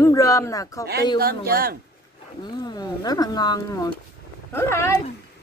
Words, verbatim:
rơm nè, kho tiêu rồi. Rất là ngon rồi.